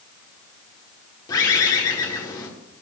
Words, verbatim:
(no speech)